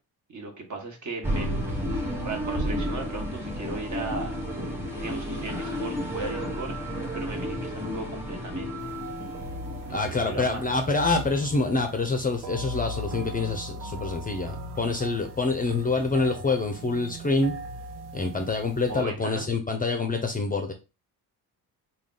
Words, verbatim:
Y lo que pasa es que me, para, cuando selecciono de pronto si quiero ir a, digamos, si estoy en Discord, voy a Discord, pero me minimiza el juego completamente. Ah, claro, pero, ah, pero, ah, pero eso es, nah, pero eso es, eso es la solución que tienes, es súper sencilla. Pones el, pones, en lugar de poner el juego en full screen, en pantalla completa, oh, lo pones en pantalla completa sin borde.